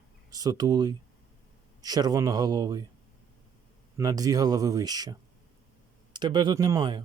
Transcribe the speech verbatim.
сутулий, червоноголовий, на дві голови вище. Тебе тут немає.